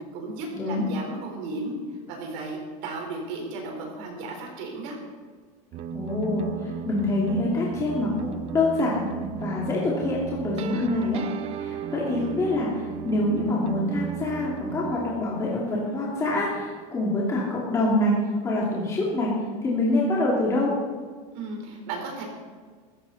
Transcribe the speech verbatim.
cũng giúp làm Ừm. giảm ô nhiễm và vì vậy tạo điều kiện cho động vật hoang dã phát triển đó. Ồ, mình thấy những cái cách trên nó cũng đơn giản và dễ thực hiện trong đời sống hàng ngày á. Vậy thì không biết là nếu như mà muốn tham gia vào các hoạt động bảo vệ động vật hoang dã cùng với cả cộng đồng này hoặc là tổ chức này thì mình nên bắt đầu từ đâu? Ừm, bạn có thể